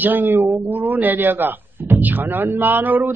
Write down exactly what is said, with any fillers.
생이 오구로 내려가 천원 만으로